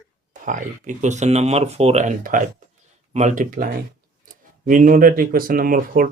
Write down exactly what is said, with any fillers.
five. Equation number four and five multiplying. We know that equation number four